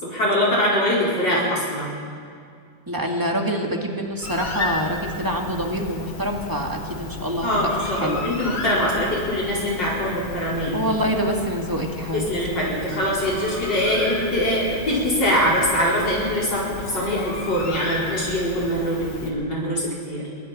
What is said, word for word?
سبحان الله، طبعًا نوعية الفراخ أصلًا. لأ، الراجل اللي باجيب منه الصراحة راجل كده عنده ضمير ومحترم، فأكيد إن شاء الله آه، هتبقى ما فراخ شاء الله، حلوة. أنتِ محترمة أصلًا، أكيد كل الناس اللي ينفع يكونوا محترمين. والله ده بس من ذوقِك يا حبيبتي. تسلمي حبيبتي، خلاص يا جوز كده إيه ت آآ تِلت ساعة بس على ما تلاقي كل لسه حاطّه في الصينية في الفرن، يعني ما بدناش إيه نكون مهرو مهروسة كتير.